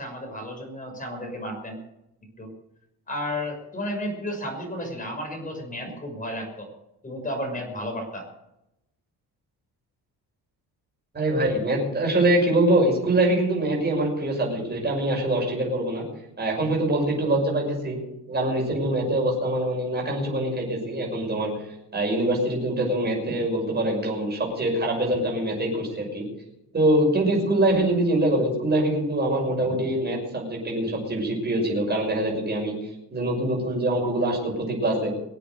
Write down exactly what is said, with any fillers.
আমাদের ভালোর জন্য হচ্ছে আমাদেরকে মারতেন একটু। আর তোমার এমনি প্রিয় সাবজেক্ট কোনটা ছিল? আমার কিন্তু হচ্ছে ম্যাথ খুব ভয় লাগতো। তুমি তো আবার ম্যাথ ভালো পারতা। আরে ভাই, ম্যাথ আসলে কি বলবো, স্কুল লাইফে কিন্তু ম্যাথই আমার প্রিয় সাবজেক্ট ছিল, এটা আমি আসলে অস্বীকার করবো না। আহ, এখন হয়তো বলতে একটু লজ্জা পাইতেছি, কারণ রিসেন্টলি ম্যাথে অবস্থা মানে মানে নাকানি চুবানি খাইতেছি এখন তোমার। ইউনিভার্সিটিতে উঠে তো ম্যাথে বলতে পারো একদম সবচেয়ে খারাপ রেজাল্ট আমি ম্যাথেই করছি আর কি। তো কিন্তু স্কুল লাইফে যদি চিন্তা করো, স্কুল লাইফে কিন্তু আমার মোটামুটি ম্যাথ সাবজেক্টটা কিন্তু সবচেয়ে বেশি প্রিয় ছিল, কারণ দেখা যেত কি আমি যে নতুন নতুন যে অঙ্কগুলো আসতো প্রতি ক্লাসে,